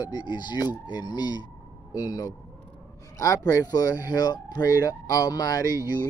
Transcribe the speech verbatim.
It's you and me, uno. I pray for help, pray to Almighty you.